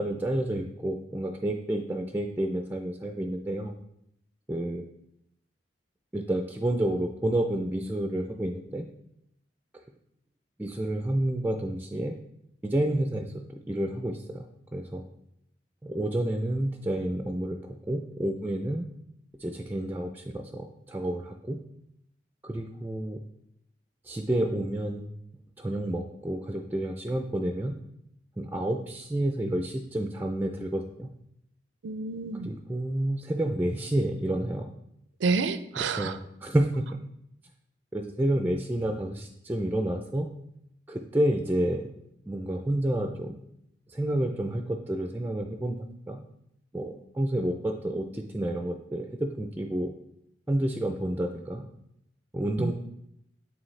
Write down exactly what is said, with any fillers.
잘 짜여져 있고 뭔가 계획돼 있다면 계획돼 있는 삶을 살고 있는데요. 그 일단 기본적으로 본업은 미술을 하고 있는데 그 미술을 함과 동시에 디자인 회사에서 또 일을 하고 있어요. 그래서 오전에는 디자인 업무를 보고 오후에는 이제 제 개인 작업실 가서 작업을 하고 그리고 집에 오면 저녁 먹고 가족들이랑 시간 보내면 한 아홉 시에서 열 시쯤 잠에 들거든요. 음. 그리고 새벽 네 시에 일어나요. 네? 그래서 그래서 새벽 네 시나 다섯 시쯤 일어나서 그때 이제 뭔가 혼자 좀 생각을 좀 할 것들을 생각을 해 본다든가 뭐 평소에 못 봤던 오티티나 이런 것들 헤드폰 끼고 한두 시간 본다든가 운동